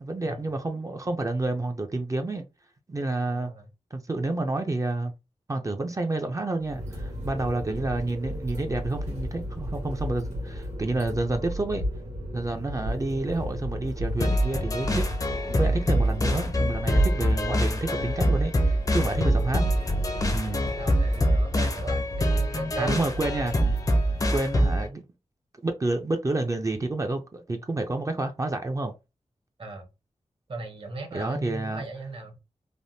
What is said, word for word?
Vẫn đẹp nhưng mà không không phải là người mà hoàng tử tìm kiếm ấy. Nên là thật sự nếu mà nói thì à, hoàng tử vẫn say mê giọng hát hơn nha. Ban đầu là kiểu như là nhìn nhìn thấy đẹp thì không nhìn thấy không không, không xong rồi kiểu như là dần dần tiếp xúc ấy, dần dần nó hả đi lễ hội xong rồi đi chèo thuyền này kia thì mới thích, mới lại thích thêm một lần nữa, nhưng mà lần này là thích về ngoại hình, thích về tính cách luôn ấy, chứ không phải thích về giọng hát. Ừ. À đúng rồi, quên nha, quên à, bất cứ bất cứ lời nguyền gì thì cũng phải có thì cũng phải có một cách hóa, hóa giải đúng không? Ờ, con này giọng hát Thì đó là thì hóa à, giải như thế nào?